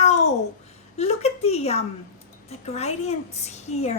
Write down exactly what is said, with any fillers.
Wow, look at the um the gradients here.